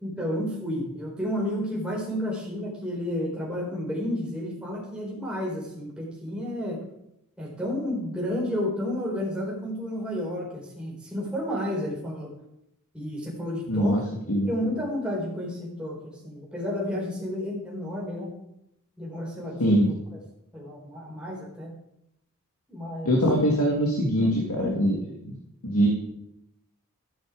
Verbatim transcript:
Então, eu fui. Eu tenho um amigo que vai sempre à China, que ele trabalha com brindes, e ele fala que é demais, assim. Pequim é, é tão grande ou tão organizada quanto Nova York, assim. Se não for mais, ele falou. E você falou de Tóquio. Nossa, que. Tenho muita vontade de conhecer Tóquio, assim. Apesar da viagem ser e- enorme, né? Demora, sei lá, Sim. quinze horas, sei lá, ma- mais até. Eu Mas, tava pensando no seguinte, cara, de, de